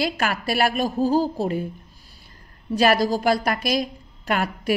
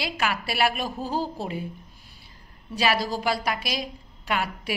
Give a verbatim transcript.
কাঁদতে লাগলো হু হু করে। জাদুগোপাল তাকে কাঁদতে